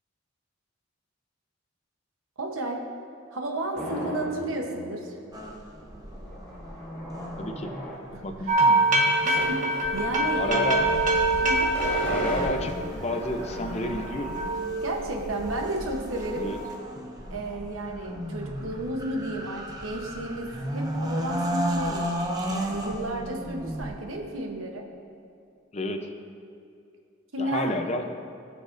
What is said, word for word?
Olcay, Hababam sınıfını hatırlıyorsundur. Tabii ki. Bakın. Yani Ara ara, ara ara açıp bazı sahneleri izliyorum. gerçekten ben de çok severim. Evet. Ee, yani çocukluğumuz mu diyeyim artık gençliğimiz hep Hababam sınıfıyla geçti. Yani yıllarca sürdü sanki değil mi filmleri? Evet. Ya Kimler? hala da